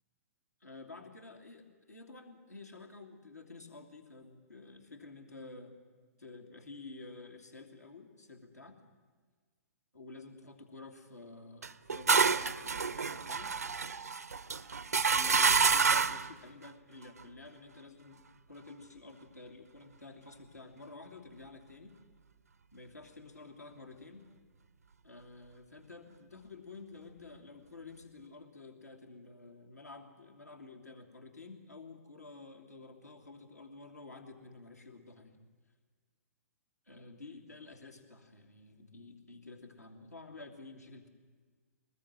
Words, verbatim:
آه، بعد كده هي هي طبعا هي شبكه وده تنس ارضي، فالفكره ان انت تبقى في آه، ارسال في الاول السيرف بتاعك، ولازم تحط كوره في آه، في اللعب ان انت لازم الكوره تلمس الارض بتاع الكوره بتاعك الخصم بتاعك مره واحده وترجع لك تاني، ما ينفعش تلمس الارض بتاعتك مرتين. آه، فانت بتاخد البوينت لو انت لو الكره لمست الارض بتاعت الملعب الملعب اللي قدامك مرتين، او الكره انت ضربتها وخبطت الارض مره وعدت منه معرفش يردها يعني. آه، دي ده الاساس بتاعها يعني، دي دي كده فكره عنها. طبعا بقى في مشاكل